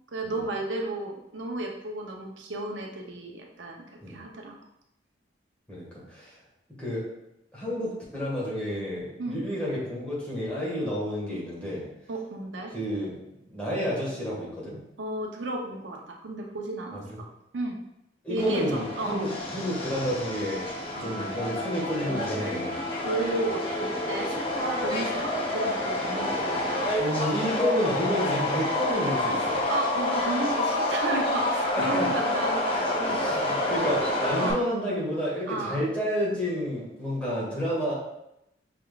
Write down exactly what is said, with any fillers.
그 너 말대로 너무 예쁘고 너무 귀여운 애들이 약간 그렇게 음. 하더라고. 그러니까 그 한국 드라마 중에 응. 유일하게 본 것 중에 아이 나오는 게 있는데 어, 뭔데? 그 나의 아저씨라고 있거든. 어, 들어본 것 같다. 근데 보진 아 그래? 않았어. 응. 얘기해줘. 이거는 어. 한국 한국 드라마 중에 좀 너무 손에 꼽히는 드라마고. 오, 어때? 이거는 보면 백 번은 볼 수 있어. 아, 너무 그러니까 안 좋아한다기보다 이렇게 잘 아, 짜여진 뭔가 드라마